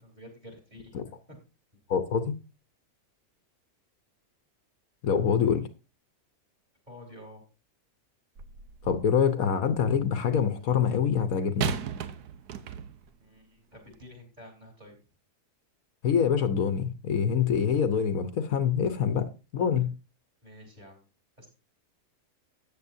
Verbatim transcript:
بجد كانت تقيل. هو فاضي؟ لو فاضي قول لي. فاضي اه. طب ايه رأيك اعدي عليك بحاجة محترمة قوي هتعجبني؟ مم، طب اديني هنت عنها طيب. هي يا باشا الضاني، ايه انت ايه هي ضاني؟ ما بتفهم افهم بقى ضاني. ماشي يا عم.